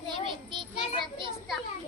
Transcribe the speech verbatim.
देवीची प्रतिष्ठा